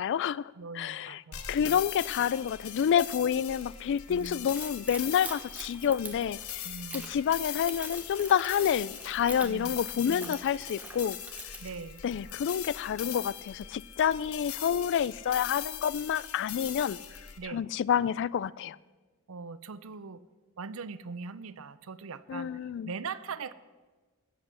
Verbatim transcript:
그러니까요. 그런 게 다른 것 같아요. 눈에 보이는 막 빌딩숲 음. 너무 맨날 가서 지겨운데 음. 지방에 살면은 좀 더 하늘, 자연 이런 거 보면서 살 수 있고 네. 네, 그런 게 다른 것 같아요. 그래서 직장이 서울에 있어야 하는 것만 아니면 저는 네. 지방에 살 것 같아요. 어, 저도 완전히 동의합니다. 저도 약간 음, 맨하탄에